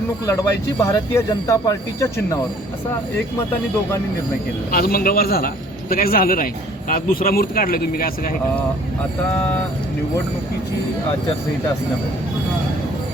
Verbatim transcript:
निवडणूक लढवायची भारतीय जनता पार्टीच्या चिन्हावर असा एकमताने दोघांनी निर्णय केला. आज मंगळवार झाला तर काय झालं नाही, आज दुसरा मुहूर्त काढलाय तुम्ही काय असं काय? आता निवडणुकीची आचारसंहिता असल्यामुळे